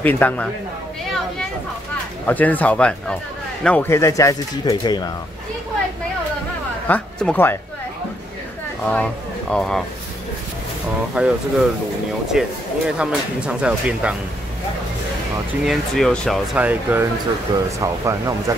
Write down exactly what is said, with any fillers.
便当吗？没有，今天是炒饭。哦，今天是炒饭哦。对对对，那我可以再加一只鸡腿，可以吗？鸡腿没有了，卖完了。啊，这么快？对。哦哦好。哦，还有这个卤牛腱，因为他们平常才有便当。啊，今天只有小菜跟这个炒饭，那我们再。